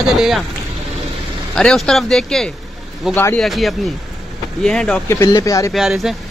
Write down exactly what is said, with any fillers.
चलेगा। अरे उस तरफ देख के वो गाड़ी रखी है अपनी। ये हैं डॉग के पिल्ले प्यारे प्यारे से।